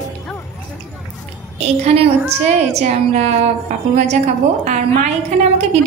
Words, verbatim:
এখানে হচ্ছে এই যে আমরা পাপড় ভাজা খাবো আর মা এখানে আমাকে